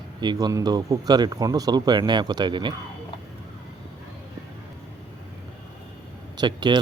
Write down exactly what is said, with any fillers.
ಈಗೊಂದು ಕುಕ್ಕರ್ ಇಟ್ಕೊಂಡು ಸ್ವಲ್ಪ ಎಣ್ಣೆ ಹಾಕೋತಾ ಇದ್ದೀನಿ. ಚಕ್ಕೆ